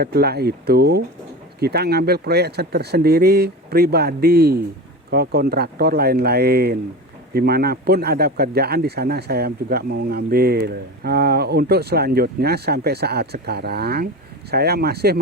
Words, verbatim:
Setelah itu kita ngambil proyek tersendiri pribadi ke kontraktor lain-lain. Dimanapun ada pekerjaan di sana saya juga mau ngambil. Uh, untuk selanjutnya sampai saat sekarang saya masih